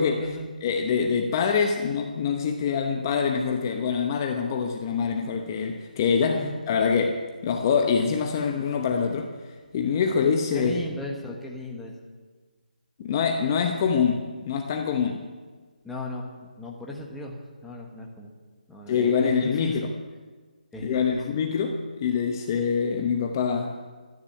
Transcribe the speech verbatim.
que eh, de, de padres no, no existe algún padre mejor que él. Bueno, de madre tampoco existe una madre mejor que él, que ella. La verdad que los dos, y encima son el uno para el otro. Y mi viejo le dice... Qué lindo eso, qué lindo eso. No es, no es común, no es tan común. No, no, no, por eso te digo, no, no, no es común. No, no, sí, iban en el micro. Sí. Iban en el micro y le dice mi papá,